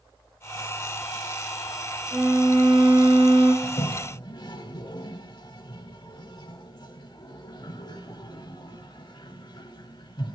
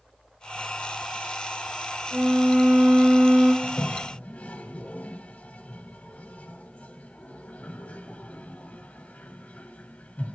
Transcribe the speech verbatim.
(no speech)